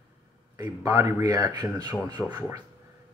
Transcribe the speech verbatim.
a body reaction, and so on and so forth.